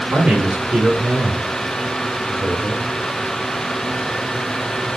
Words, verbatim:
My name is Peter Pan.